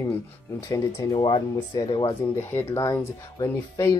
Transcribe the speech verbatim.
In twenty twenty-one, Musele was in the headlines when he failed